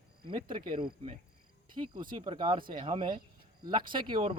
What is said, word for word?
मित्र के रूप में। ठीक उसी प्रकार से हमें लक्ष्य की ओर